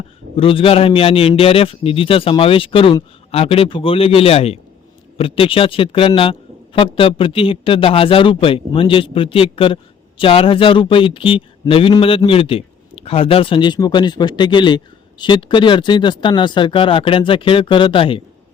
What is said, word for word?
रोजगार हमी आणि एन डी आर एफ निधीचा समावेश करून आकडे फुगवले गेले आहे। प्रत्यक्षात शेतकऱ्यांना फक्त प्रति हेक्टर दहा हजार रुपये म्हणजेच प्रति एकर चार हजार रुपये इतकी नवीन मदत मिळते। खासदार संजय देशमुखांनी स्पष्ट केले, शेतकरी अडचणीत असताना सरकार आकड्यांचा खेळ करत आहे।